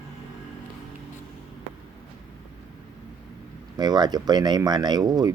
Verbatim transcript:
ไม่ว่าจะไปไหนมาไหนโอ้ย